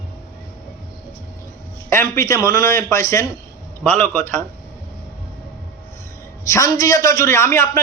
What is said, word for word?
এমপিতে মনোনয়ন পাইছেন, ভালো কথা। সানজিদা চৌধুরী, আমি আপনার